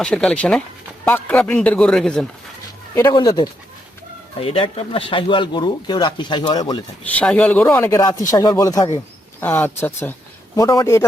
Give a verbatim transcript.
আশের কালেকশনে পাকড়া প্রিন্টের গরু রেখেছেন, এটা কোন জাতের? এটা একটা আপনার শাহিওয়াল গরু, কেউ রাতি শাহিওয়াল বলে থাকে। শাহিওয়াল গরু অনেকে রাতি শাহিওয়াল বলে থাকে। আচ্ছা আচ্ছা, মোটামুটি এটা